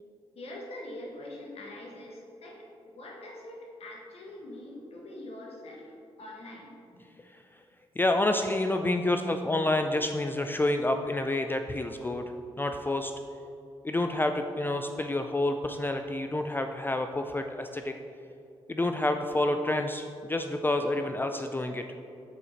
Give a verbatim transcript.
Here's the real question arises that what does it actually mean to be yourself online? Yeah, honestly, you know, being yourself online just means you know, showing up in a way that feels good, not forced. You don't have to, you know, spill your whole personality. You don't have to have a perfect aesthetic. You don't have to follow trends just because everyone else is doing it.